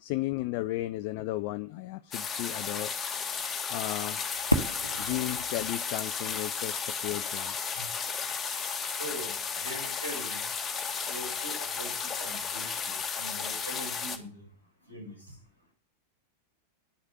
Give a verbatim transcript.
Singing in the Rain is another one I absolutely adore. Uh, Gene Kelly's dancing is just a pure joy. Oh, James Kelly. I was so hyped and grateful, and my energy in the film is